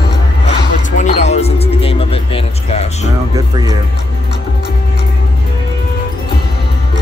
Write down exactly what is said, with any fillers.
I put twenty dollars into the game of Advantage Cash. Well, good for you.